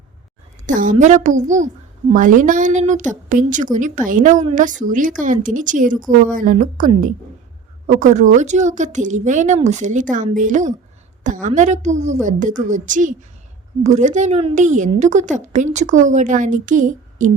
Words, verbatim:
తామర పువ్వు మలినాలను తప్పించుకొని పైన ఉన్న సూర్యకాంతిని చేరుకోవాలనుకుంది. ఒకరోజు ఒక తెలివైన ముసలి తాంబేలు తామర పువ్వు వద్దకు వచ్చి, బురద నుండి ఎందుకు తప్పించుకోవడానికి